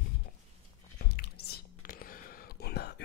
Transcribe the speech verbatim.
Ici, on a